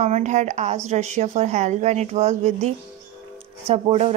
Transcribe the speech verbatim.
government had asked Russia for help, and it was with the support of